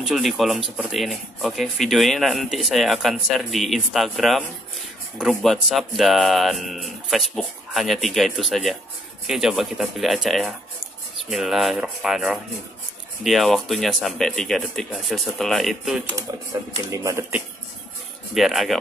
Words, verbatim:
muncul di kolom seperti ini. Oke, video ini nanti saya akan share di Instagram, grup WhatsApp, dan Facebook. Hanya tiga itu saja. Oke, coba kita pilih aja ya. Bismillahirrahmanirrahim. Dia waktunya sampai tiga detik. Hasil setelah itu coba kita bikin lima detik biar agak